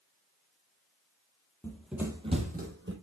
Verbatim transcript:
(no speech)